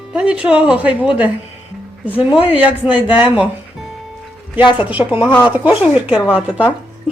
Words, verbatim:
Та нічого, хай буде. Зимою як знайдемо. Яся, ти що, допомагала також огірки рвати, так?